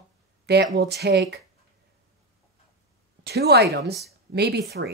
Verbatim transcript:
that will take two items, maybe three.